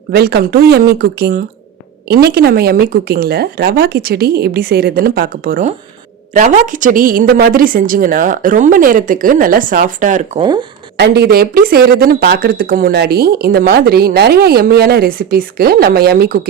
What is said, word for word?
Welcome to yummy cooking. இன்னைக்கு நம்ம yummy குக்கிங்ல rava khichdi எப்படி செய்யறதுன்னு பார்க்க போறோம். ரவா கிச்சடி இந்த மாதிரி செஞ்சீங்கன்னா ரொம்ப நேரத்துக்கு நல்லா சாஃப்டா இருக்கும். அண்ட் இதை எப்படி செய்யறதுன்னு பாக்குறதுக்கு முன்னாடி இந்த மாதிரி நிறைய யம்மியான ரெசிபிஸ்க்கு நம்ம யம்மி குக்கிங்